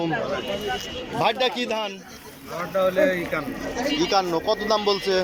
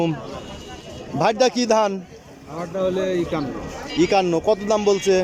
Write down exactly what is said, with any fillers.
ভাইটা কি ধান? আমারটা হলে একান্ন। একান্ন কত দাম বলছে?